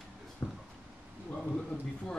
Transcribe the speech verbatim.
Well, before